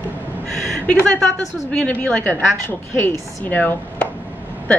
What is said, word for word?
because I thought this was going to be like an actual case, you know, the